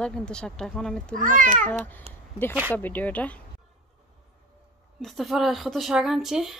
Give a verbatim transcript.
কিন্তু শাকটা এখন আমি তুলবো, আপনারা দেখো ভিডিওটা। দেখতে পারা কত শাক আনছি,